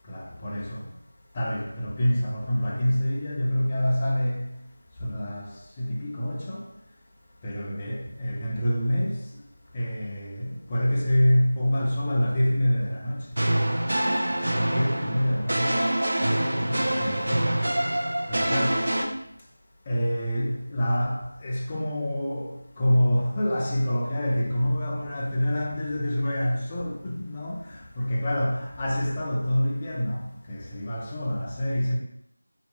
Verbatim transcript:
Claro, por eso. Tarde, pero piensa, por ejemplo, aquí en Sevilla yo creo que ahora sale son las siete y pico, ocho, pero en vez, eh, dentro de un mes eh, puede que se ponga el sol a las diez y media de la noche. diez y media de la noche. Pero claro, eh, la, es como, como la psicología de decir, ¿cómo me voy a poner a cenar antes de que se vaya el sol? ¿No? Porque claro, has estado todo el invierno que se iba al sol a las seis,